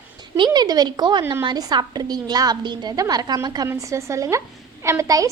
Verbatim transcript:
நீங்கள் இது வரைக்கும் அந்த மாதிரி சாப்பிட்ருக்கீங்களா அப்படின்றத மறக்காமல் கமெண்ட்ஸில் சொல்லுங்கள். நம்ம தயிர்